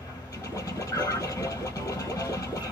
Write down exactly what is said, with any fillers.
(no speech)